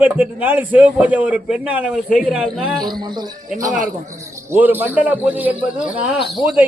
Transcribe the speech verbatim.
முப்பத்தெட்டு நாள் சிவ பூஜை ஒரு பெண்ணானவர் செய்கிறாள்னா என்னவா இருக்கும்? ஒரு மண்டல பூஜை என்பது பூஜை